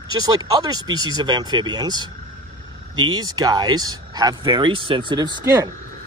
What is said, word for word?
Just like other species of amphibians, these guys have very sensitive skin.